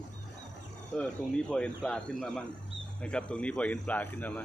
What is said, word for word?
เออตรงนี้พอเห็นปลาขึ้นมามั่งนะครับตรงนี้พอเห็นปลาขึ้นมามั่ง